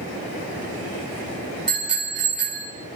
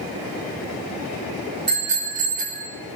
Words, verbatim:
(no speech)